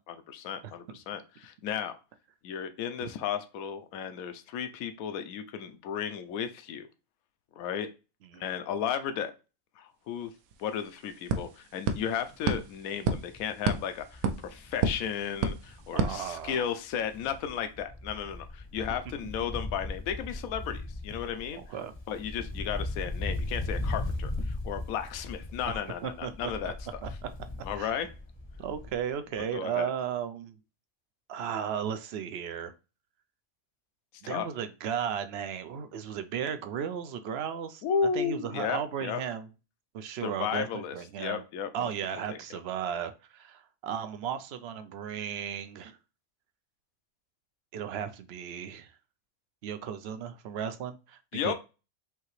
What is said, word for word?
one hundred percent, one hundred percent. Now, you're in this hospital and there's three people that you can bring with you, right? Mm-hmm. And alive or dead, who, what are the three people? And you have to name them. They can't have like a profession or a uh, skill set, nothing like that. No, no, no, no. You have to know them by name. They can be celebrities, you know what I mean? Okay. But you just, you got to say a name. You can't say a carpenter or a blacksmith. No, no, no, no, no. None of that stuff. All right? Okay, okay. Um, uh, let's see here. There was a guy named, was it Bear Grylls or Grylls? Woo, I think he was a, yeah, I'll bring yep. him for sure. Survivalist. Yep, yep. Oh, yeah, I have to survive. Um, I'm also going to bring, it'll have to be Yokozuna from wrestling. Yep.